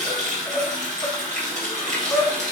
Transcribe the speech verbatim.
(no speech)